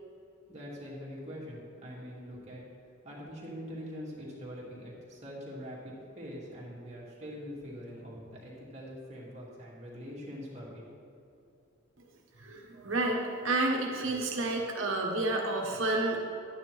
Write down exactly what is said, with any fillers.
That's a heavy question. I mean, look at artificial intelligence, it's developing at such a rapid pace, and we are still figuring out the ethical frameworks and regulations for it. Right, and it feels like uh, we are often